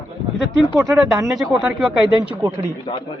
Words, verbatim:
इथे तीन कोठड्या, धान्याची कोठार किंवा कैद्यांची कोठडी.